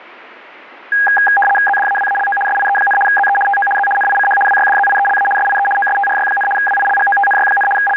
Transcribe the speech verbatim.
(no speech)